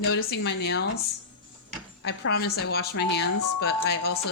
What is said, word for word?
noticing my nails. I promise I wash my hands, but I also